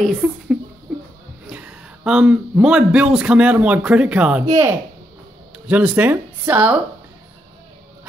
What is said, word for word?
um, my bills come out of my credit card. Yeah. Do you understand? So?